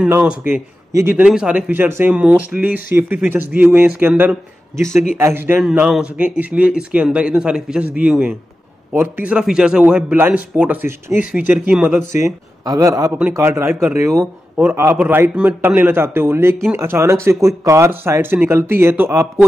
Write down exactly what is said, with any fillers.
ना हो सके। ये जितने भी सारे फीचर्स हैं मोस्टली सेफ्टी फीचर्स दिए हुए हैं इसके अंदर, जिससे कि एक्सीडेंट ना हो सके, इसलिए इसके अंदर इतने सारे फीचर्स दिए हुए हैं। और तीसरा फीचर है वो है ब्लाइंड स्पॉट असिस्ट। इस फीचर की मदद से अगर आप अपनी कार ड्राइव कर रहे हो और आप राइट में टर्न लेना चाहते हो, लेकिन अचानक से कोई कार साइड से निकलती है, तो आपको